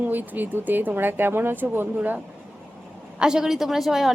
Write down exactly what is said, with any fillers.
With ঋতুতে। তোমরা কেমন আছো বন্ধুরা? আশা করি তোমরা সবাই